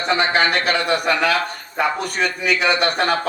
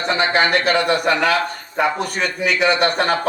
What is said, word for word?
कांदे करत असताना, कापूस वेचणी करत असताना